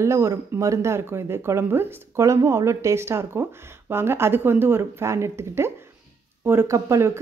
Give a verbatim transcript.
நல்ல ஒரு மருந்தாக இருக்கும் இது. குழம்பு குழம்பும் அவ்வளோ டேஸ்ட்டாக இருக்கும். வாங்க அதுக்கு வந்து ஒரு ஃபேன் எடுத்துக்கிட்டு ஒரு கப் அளவுக்கு